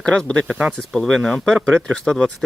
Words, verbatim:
якраз буде п'ятнадцять з половиною ампер при трьохстах двадцяти